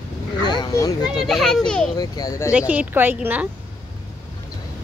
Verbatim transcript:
দেখি ইট কয় কিনা।